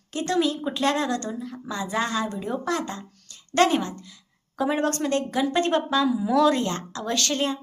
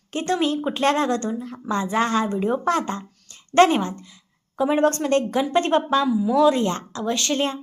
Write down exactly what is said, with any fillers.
की तुम्ही कुठल्या भागातून माझा हा व्हिडिओ पाहता. धन्यवाद. कमेंट बॉक्समध्ये गणपती बाप्पा मोरया अवश्य लिहा.